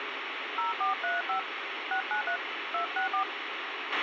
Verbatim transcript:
(no speech)